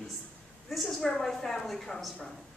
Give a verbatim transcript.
This is where my family comes from.